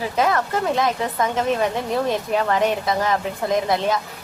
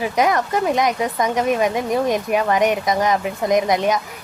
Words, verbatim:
இருக்கு அப்கமிங்ல ஆக்டர் சங்கவி வந்து நியூ என்ட்ரியா வர இருக்காங்க அப்படின்னு சொல்லியிருந்தேன் இல்லையா.